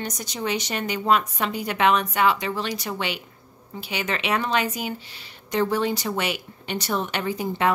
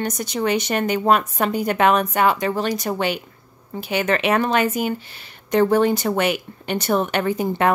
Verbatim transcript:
in a situation. They want something to balance out. They're willing to wait. Okay, they're analyzing. They're willing to wait until everything balances.